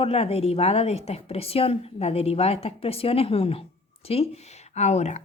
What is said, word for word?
por la derivada de esta expresión. La derivada de esta expresión es uno, ¿sí? Ahora,